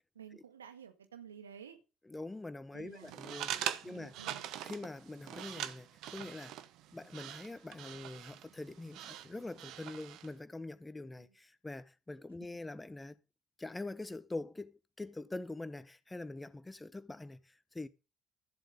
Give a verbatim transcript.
Mình cũng đã hiểu cái tâm lý đấy. Đúng, mình đồng ý với bạn luôn. Nhưng mà khi mà mình học cái này nè, có nghĩa là bạn mình thấy á, bạn là một người học ở thời điểm hiện tại rất là tự tin luôn, mình phải công nhận cái điều này. Và mình cũng nghe là bạn đã trải qua cái sự tuột cái cái tự tin của mình nè, hay là mình gặp một cái sự thất bại nè, thì